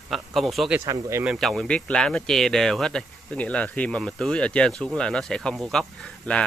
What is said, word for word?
Đó, có một số cây xanh của em em trồng em biết lá nó che đều hết đây, tức nghĩa là khi mà mình tưới ở trên xuống là nó sẽ không vô gốc, là